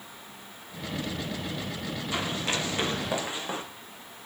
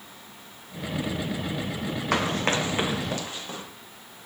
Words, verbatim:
(no speech)